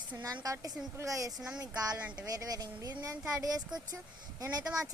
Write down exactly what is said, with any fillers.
చేస్తున్నాను కాబట్టి సింపుల్గా చేస్తున్నాం. మీకు కావాలంటే వేరే వేరే ఇంగ్రీడియంట్స్ యాడ్ చేసుకోవచ్చు. నేనైతే మా